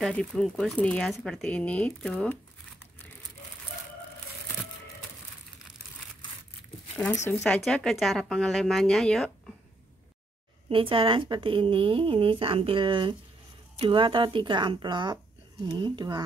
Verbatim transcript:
Udah dibungkus nih ya, seperti ini tuh. Langsung saja ke cara pengelemannya, yuk. Ini cara seperti ini. Ini saya ambil dua atau tiga amplop. Ini dua